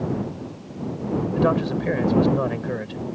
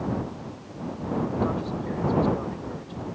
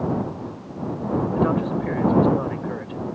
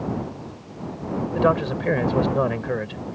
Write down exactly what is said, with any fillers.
The doctor's appearance was not encouraging.